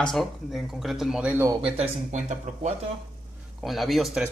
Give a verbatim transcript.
ASRock, en concreto el modelo B trescientos cincuenta Pro cuatro con la BIOS tres